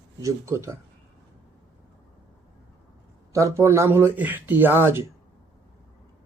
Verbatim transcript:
যোগ্যতা। তারপর নাম হলো ইহতিয়াজ,